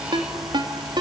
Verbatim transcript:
(no speech)